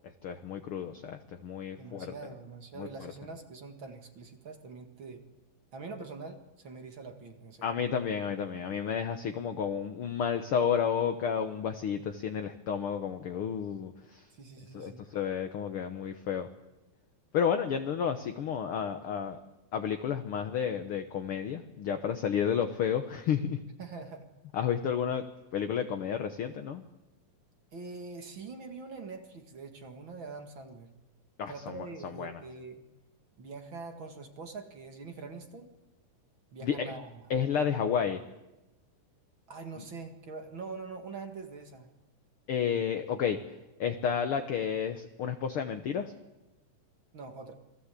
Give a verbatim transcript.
Esto es muy crudo, o sea, esto es muy fuerte, Demasiado, demasiado. muy Y las fuerte. escenas que son tan explícitas también te... A mí en lo personal se me eriza la piel, en A serio. mí también, a mí también. A mí me deja así como con un, un mal sabor a boca, un vasito así en el estómago, como que, uh, Sí, sí, sí, esto, esto sí. se ve como que muy feo. Pero bueno, yéndonos así como a, a, a películas más de, de comedia, ya para salir de lo feo. ¿Has visto alguna película de comedia reciente, no? Eh, sí, me vi una en Netflix, de hecho, una de Adam Sandler. Ah, Trata son, bu- de, son de buenas. que viaja con su esposa, que es Jennifer Aniston. Di- Viajan eh, a... Es la de Hawái. Ay, no sé, ¿qué va? No, no, no, una antes de esa. Eh, ok, está la que es una esposa de mentiras. No, otra.